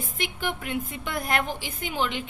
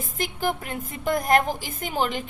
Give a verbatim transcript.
basic principle है वो इसी मॉडल